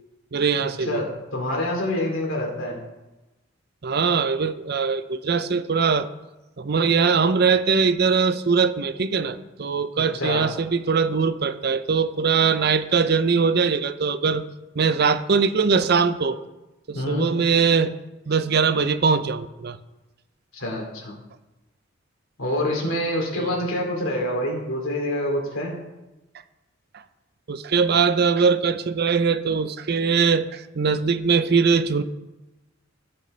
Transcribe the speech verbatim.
मेरे यहाँ से अच्छा, भी। तुम्हारे यहाँ से भी एक दिन का रहता है? हाँ, अ, गुजरात से थोड़ा, हमारे यहाँ हम रहते हैं इधर सूरत में, ठीक है ना, तो कच्छ अच्छा। यहाँ से भी थोड़ा दूर पड़ता है, तो पूरा नाइट का जर्नी हो जाएगा। तो अगर मैं रात को निकलूंगा शाम को, तो सुबह हम्म। में दस ग्यारह बजे पहुंच जाऊंगा। अच्छा अच्छा। और इसमें उसके बाद क्या कुछ रहेगा भाई, दूसरी जगह का कुछ है? उसके बाद अगर कच्छ गए हैं तो उसके नजदीक में फिर